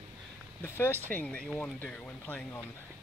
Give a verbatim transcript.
The first thing that you want to do when playing on